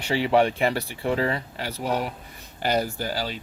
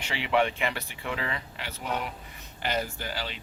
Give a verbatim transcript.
I'll show you by the canvas decoder as well as the L E